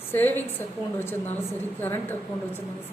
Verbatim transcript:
savings account வச்சுருந்தாலும் சரி, current account வச்சுருந்தாலும் சரி,